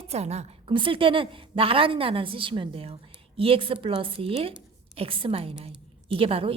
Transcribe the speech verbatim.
했잖아. 그럼 쓸 때는 나란히 나란히 쓰시면 돼요. 이엑스 플러스 일, x 마이너스 일. 이게 바로